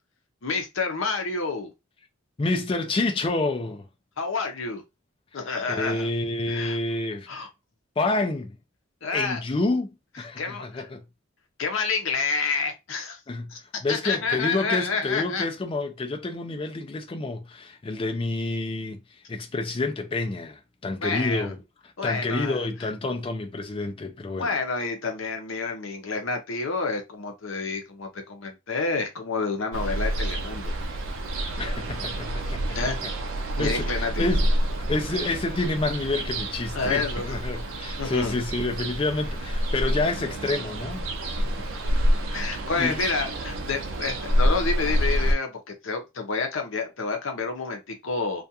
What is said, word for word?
Mister Mario. Mister Chicho. How are you? eh, fine. Ah, ¿And you? Qué, qué mal inglés. ¿Ves que te digo que, es, te digo que es como que yo tengo un nivel de inglés como el de mi expresidente Peña, tan querido, bueno, tan bueno, querido y tan tonto mi presidente, pero bueno. Bueno, y también mío en mi inglés nativo, es como te, como te comenté, es como de una novela de Telemundo. ¿Eh? Es, es, ese tiene más nivel que mi chiste. Ver, ¿no? Sí, sí, sí, definitivamente. Pero ya es extremo, ¿no? Pues mira, de, de, no, no, dime, dime, dime, porque te, te voy a cambiar, te voy a cambiar un momentico